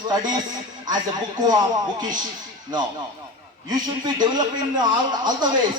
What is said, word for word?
studies as a bookworm, bookish. No. You should be developed in all, all the ways.